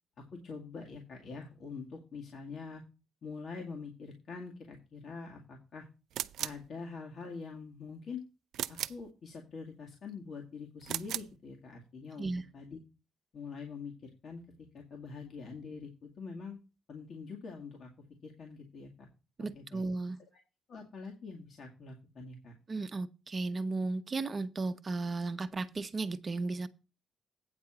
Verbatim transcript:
Aku coba ya, Kak, ya, untuk misalnya mulai memikirkan kira-kira apakah ada hal-hal yang mungkin aku bisa prioritaskan buat diriku sendiri gitu ya, Kak. Artinya untuk Iya, tadi mulai memikirkan ketika kebahagiaan diriku itu memang penting juga untuk aku pikirkan gitu ya, Kak. Oke deh. betul. Selain itu apalagi yang bisa aku lakukan ya, Kak? Mmm, oke. Nah, mungkin untuk, eee, langkah praktisnya gitu yang bisa